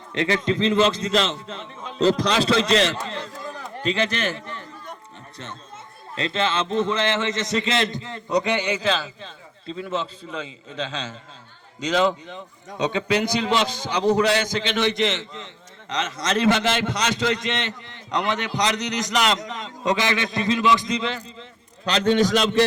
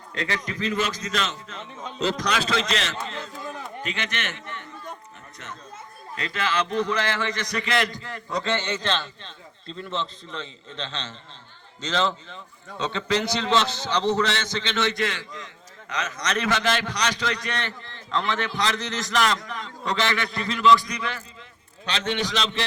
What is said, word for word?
একে tiffin box দি দাও, ও first হয়েছে, ঠিক আছে। আচ্ছা এটা আবু হুরায়রা হয়েছে সেকেন্ড, ওকে এইটা টিফিন বক্স ছিল এটা, হ্যাঁ দি দাও। ওকে pencil box, Abu Hurairah second হয়েছে। আর হাড়ি ভাঙায় ফার্স্ট হয়েছে আমাদের ফারদিন ইসলাম, ওকে একটা টিফিন বক্স দিবে ফারদিন ইসলামকে।